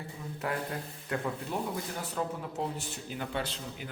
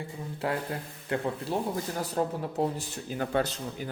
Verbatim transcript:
Як ви пам'ятаєте, тепла підлога видіна зроблена повністю і на першому, і на